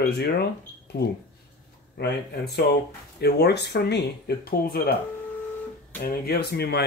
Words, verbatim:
zero, blue, right? And so it works for me. It pulls it up and it gives me my